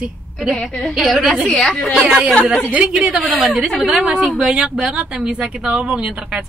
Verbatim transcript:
sih. Udah ya? Iya udah sih ya. Iya iya durasi. Jadi gini teman-teman. Jadi sebenarnya masih banyak banget yang bisa kita omongin terkait